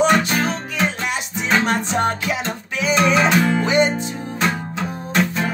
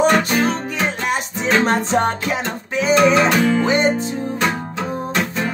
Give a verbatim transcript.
Won't you get lost in my talk kind of bed? Where to